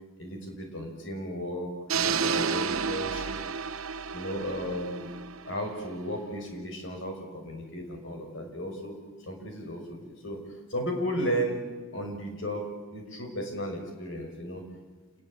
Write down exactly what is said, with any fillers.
a little bit on teamwork, a little bit on leadership, you know, um, how to workplace relations, how to communicate, and all of that. They also some places also do. So some people learn on the job, the true personal experience. You know,